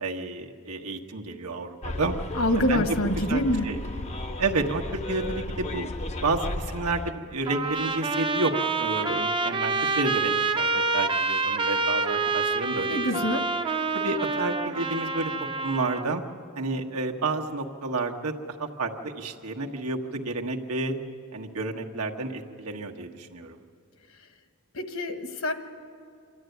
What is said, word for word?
eee, eee, eğitim geliyor Avrupa'da. Algı var Bence bu sanki, değil güzel bir mi? şey. Evet ama Türkiye'de tabii ki de bu bazı kesimlerde, eee, renklerin cinsiyeti yok. Iıı, yani ben Türkiye'de de renkli kıyafetler giyiyordum ve bazı arkadaşlarım da öyle Ne giyiyordu. güzel. Tabii ataerkil dediğimiz böyle toplumlarda, hani, eee, bazı noktalarda daha farklı işleyenebiliyor. Bu da gelenek ve, hani, göreneklerden etkileniyor diye düşünüyorum. Peki sen